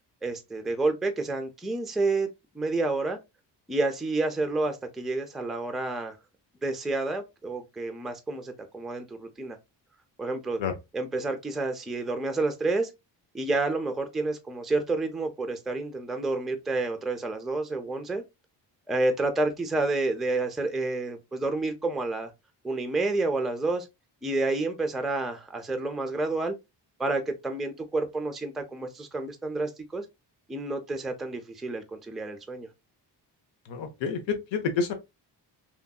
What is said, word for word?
este, de golpe, que sean quince, media hora, y así hacerlo hasta que llegues a la hora deseada, o que más como se te acomode en tu rutina. Por ejemplo, Claro. empezar quizás si dormías a las tres, y ya a lo mejor tienes como cierto ritmo por estar intentando dormirte otra vez a las doce u once, eh, tratar quizá de de hacer, eh, pues, dormir como a la una y media o a las dos, y de ahí empezar a hacerlo más gradual, para que también tu cuerpo no sienta como estos cambios tan drásticos, y no te sea tan difícil el conciliar el sueño. Ah, okey, fíjate fíjate que esa